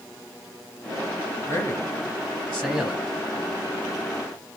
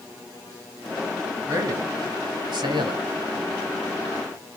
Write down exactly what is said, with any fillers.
Great. Sam.